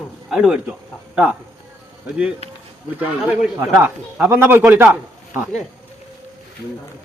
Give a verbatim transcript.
അതിന് മേടിച്ചോ ട്ടാ അപ്പൊ എന്നാ പോയിക്കോളിട്ടാ ആ